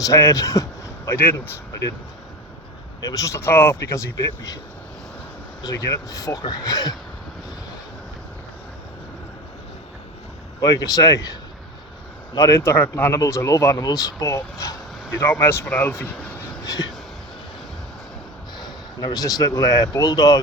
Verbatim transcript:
his head. I didn't, I didn't. It was just a thought because he bit me. So you get it, fucker. Like I say, not into hurting animals, I love animals, but you don't mess with Alfie. And there was this little uh, bulldog